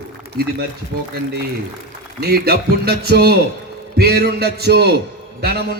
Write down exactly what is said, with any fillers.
ఇది మర్చిపోకండి. నీ డబ్బు ఉండొచ్చు, పేరుండొచ్చు, ధనము